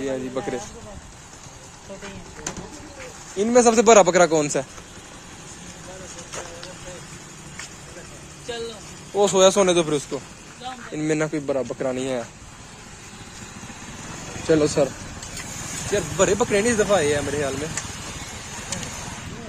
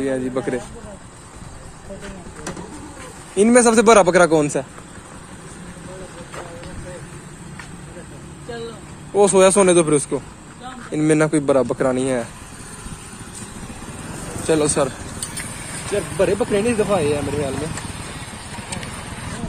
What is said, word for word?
ये जी बकरे। इनमें सबसे बड़ा बकरा कौन सा? वो सोया सोने दो फिर उसको। इनमें ना कोई बड़ा बकरा नहीं है। चलो सर, यार बड़े बकरे नहीं इस दफा आए हैं मेरे ख्याल में।